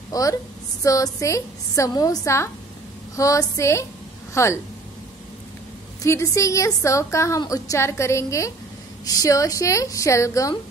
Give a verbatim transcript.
और स से समोसा, ह से हल। फिर से ये स का हम उच्चार करेंगे। श से शलगम,